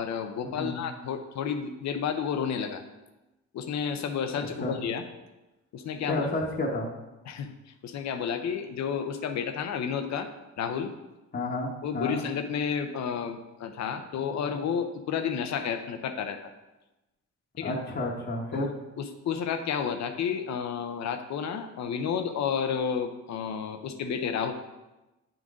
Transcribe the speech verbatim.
और गोपाल ना हम्म। थो, थोड़ी देर बाद वो रोने लगा। उसने सब सच अच्छा। बोल दिया। उसने क्या क्या बोला? सच क्या था? उसने क्या बोला कि जो उसका बेटा था ना विनोद का, राहुल, हाँ हाँ वो बुरी हाँ। संगत में अ, था तो, और वो पूरा दिन नशा कर, करता रहता। ठीक है। अच्छा अच्छा, तो फिर? उस उस रात क्या हुआ था कि अ, रात को ना विनोद और अ, उसके बेटे राहुल